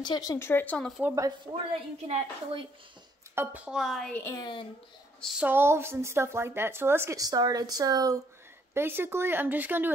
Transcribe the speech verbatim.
tips and tricks on the four by four that you can actually apply in solves and stuff like that. So let's get started. So basically I'm just going to do